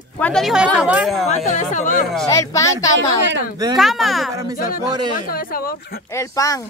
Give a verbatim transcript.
¿Cuánto dijo de sabor? ¿Cuánto de sabor? El pan, cama. Cama. ¿Cuánto de sabor? El pan.